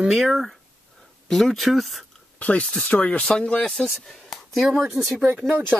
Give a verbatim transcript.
mirror, Bluetooth, place to store your sunglasses, the emergency brake, no giant